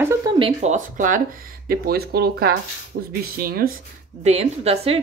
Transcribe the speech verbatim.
Mas eu também posso, claro, depois colocar os bichinhos dentro da cerquinha.